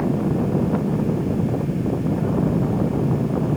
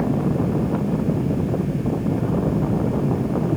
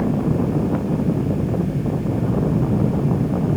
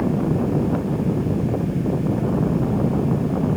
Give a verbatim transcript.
(no speech)